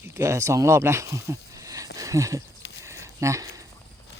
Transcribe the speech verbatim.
สองรอบแล้วนะ